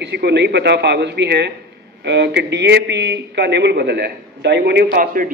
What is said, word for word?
किसी को नहीं पता, फार्मर्स भी हैं, कि डीएपी का नेमुल बदल है, डाइमोनियम फास्फेट